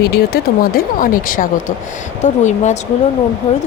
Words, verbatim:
ভিডিওতে তোমাদের অনেক স্বাগত। তো রুই মাছগুলো নুন হলুদ